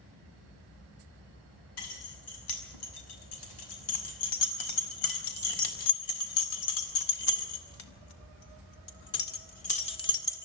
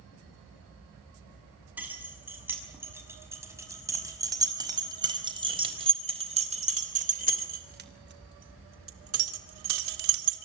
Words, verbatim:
(no speech)